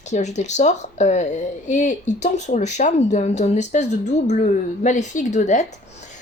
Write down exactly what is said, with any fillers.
qui a jeté le sort, euh, et il tombe sur le charme d'un, d'un espèce de double maléfique d'Odette,